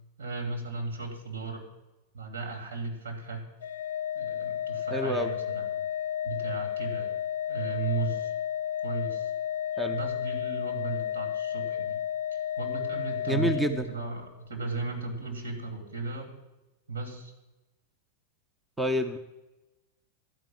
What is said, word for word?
آه مثلا شوية خضار، بعدها أحلي بفاكهة، آه حلو تفاحية قوي. مثلا، بتاع كده، آه موز. كويس. حلو. بس دي الوجبة اللي بتاعت الصبح دي. وجبة قبل جميل التمرين جدا. بتبقى بتبقى زي ما انت بتقول شيكر وكده. بس. طيب